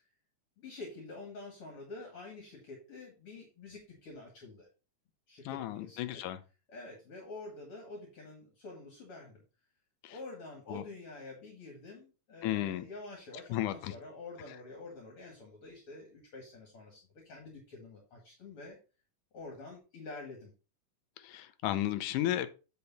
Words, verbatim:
Bir şekilde ondan sonra da aynı şirkette bir müzik dükkânı açıldı şirket A! Ne bünyesinde. güzel. Evet ve orada da o dükkânın sorumlusu bendim. Oradan o O dünyaya bir girdim. Eee, Hımm. yavaş yavaş ondan Anladım. sonra oradan oraya, oradan oraya en sonunda da işte üç beş sene sonrasında da kendi dükkânımı açtım ve oradan ilerledim. Anladım. Şimdi